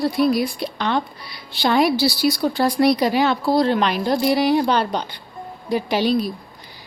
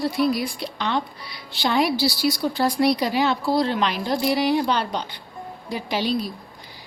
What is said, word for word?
the thing is कि आप शायद जिस चीज़ को ट्रस्ट नहीं कर रहे हैं आपको वो रिमाइंडर दे रहे हैं बार बार, दे आर टेलिंग यू